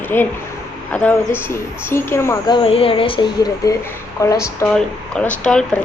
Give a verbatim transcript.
அதாவது சீ சீக்கிரமாக வயதடைய செய்கிறது. Cholesterol cholesterol